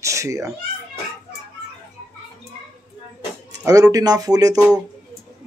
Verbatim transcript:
अच्छा, अगर रोटी ना फूले तो